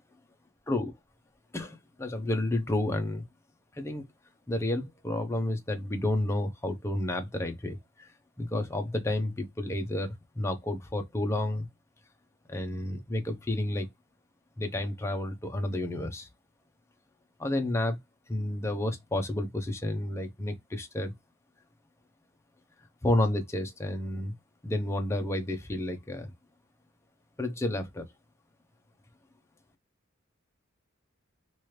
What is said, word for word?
True. That's absolutely true. And I think the real problem is that we don't know how to nap the right way. Because of the time, people either knock out for too long and wake up feeling like they time travel to another universe. Or they nap in the worst possible position, like neck twisted, phone on the chest, and then wonder why they feel like a pretzel after.